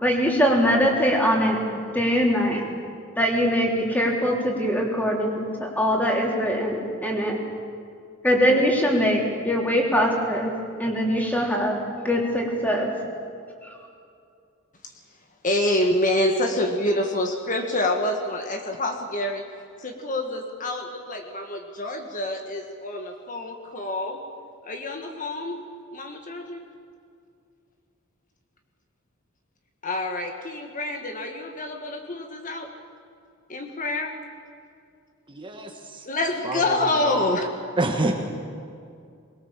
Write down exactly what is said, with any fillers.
But you shall meditate on it day and night, that you may be careful to do according to all that is written in it. For then you shall make your way prosperous, and then you shall have good success. Amen. Such a beautiful scripture. I was going to ask Apostle Gary to close us out. Look like Mama Georgia is on a phone call. Are you on the phone, Mama Georgia? All right. King Brandon, are you available to close us out in prayer? Yes. Let's go.